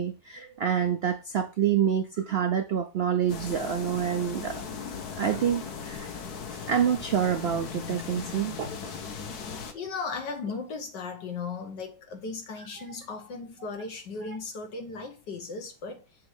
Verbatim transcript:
and that subtly makes it harder to acknowledge, uh, no, and uh, I think I'm not sure about it, I can say. You know, I have noticed that, you know, like these connections often flourish during certain life phases, but